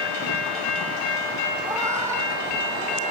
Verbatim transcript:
(no speech)